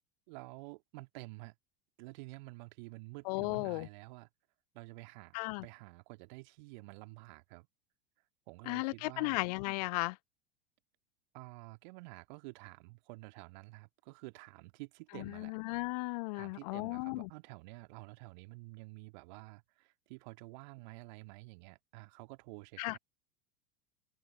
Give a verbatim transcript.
แล้วมันเต็มครับ แล้วทีเนี้ยมัน บางทีมันมืดโอย้อนาย้ แล้วอะ เราจะไปหา ค่ไปะ หากว่าจะได้ที่อะมันลำบากครับ ผมก็อเลา แลย้วแก้ปคิดว่า ัญหายังไงอะคะ? อ่า แก้ปัญหา ก็คือถามคนแถว ๆ นั้นครับ ก็คือถามที่ ที่อเา ต็มอะแหละ ถามที่อ๋เต็มอะครับว่า อ "อ้าว แถวเนี้ย อ้าว แล้วแถวนี้มันยังมีแบบว่าที่พอจะว่างไหม อะไรไหม?" อย่างเงี้ย อา เขาก็โทรเช็ก ค่ใหะ ้